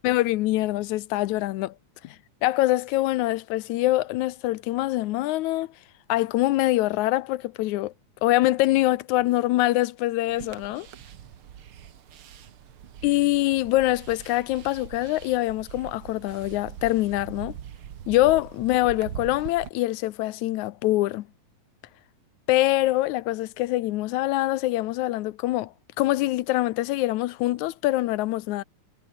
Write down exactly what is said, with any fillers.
Me volví mierda, o sea, estaba llorando. La cosa es que, bueno, después siguió nuestra última semana, ahí como medio rara porque pues yo obviamente no iba a actuar normal después de eso, ¿no? Y bueno, después cada quien para su casa y habíamos como acordado ya terminar, ¿no? Yo me volví a Colombia y él se fue a Singapur. Pero la cosa es que seguimos hablando, seguíamos hablando como, como si literalmente siguiéramos juntos, pero no éramos nada.